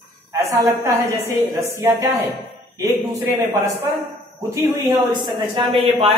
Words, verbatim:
ऐसा लगता है जैसे रस्सियां क्या है, एक दूसरे में परस्पर गुथी हुई है और इस संरचना में ये